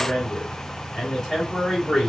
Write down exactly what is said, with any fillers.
surrendered, and the temporary breach